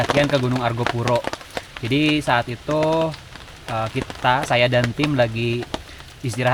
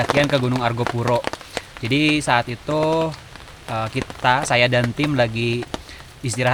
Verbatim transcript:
Latihan ke Gunung Argopuro. Jadi saat itu uh, kita, saya dan tim lagi istirahat